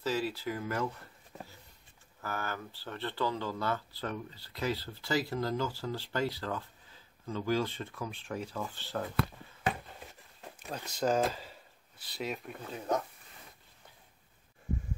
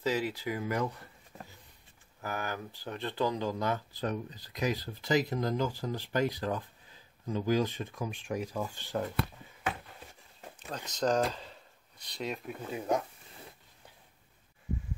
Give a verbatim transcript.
thirty-two mil. Um, so I've just undone that, so it's a case of taking the nut and the spacer off and the wheel should come straight off. So let's, uh, let's see if we can do that.